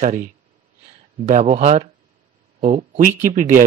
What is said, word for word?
ব্যবহার ও উইকিপিডিয়া